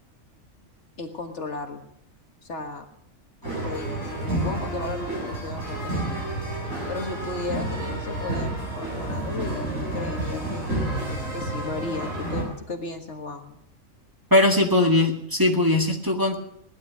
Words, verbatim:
es controlarlo. O sea, no podemos llevarlo a los propios objetos. Pero si pudiera tener ese poder controlándolo, yo creería que sí lo haría. ¿Tú qué, tú qué piensas, Juan? Pero si, podría, si pudieses tú con-